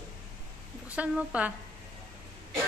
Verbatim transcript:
Buksan mo pa.